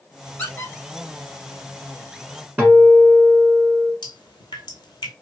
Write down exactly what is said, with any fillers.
(no speech)